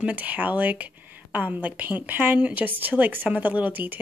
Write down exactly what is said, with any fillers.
metallic um, like paint pen just to like some of the little details.